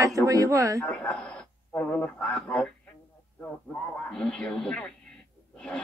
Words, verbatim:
Back to where you were.